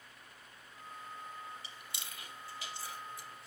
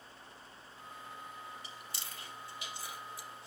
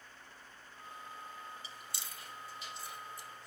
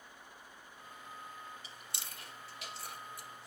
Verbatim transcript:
(no speech)